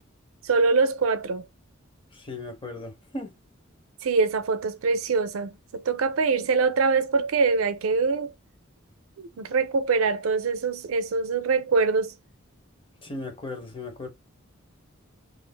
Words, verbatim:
Solo los cuatro. Sí, me acuerdo. Sí, esa foto es preciosa. Se toca pedírsela otra vez porque hay que recuperar todos esos, esos recuerdos. Sí, me acuerdo, sí, me acuerdo.